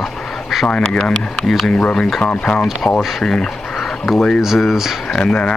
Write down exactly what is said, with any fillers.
shine again using rubbing compounds, polishing glazes, and then